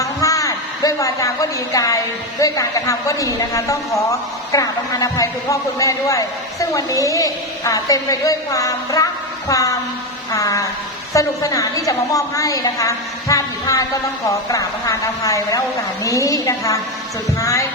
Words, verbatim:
พลาดด้วยวาจาก็ดีกายด้วยการกระทำก็ดีนะคะต้องขอกราบประทานอภัยคุณพ่อคุณแม่ด้วยซึ่งวันนี้เต็มไปด้วยความรักความสนุกสนานที่จะมามอบให้นะคะถ้าผิดพลาดก็ต้องขอกราบประทานอภัยในโอกาสนี้นะคะสุดท้าย